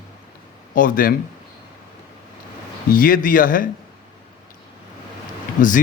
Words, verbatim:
of them, ये दिया है